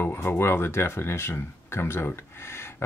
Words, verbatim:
how well the definition comes out.